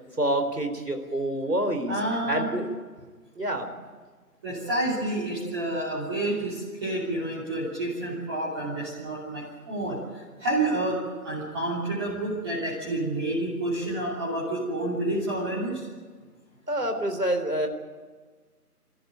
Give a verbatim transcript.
for K G O voice and Um, yeah. Precisely, it's a way to escape, you know, into a different program that's not my own. Have you ever encountered a book that actually made you question a- about your own beliefs or values? Uh, precise. Uh,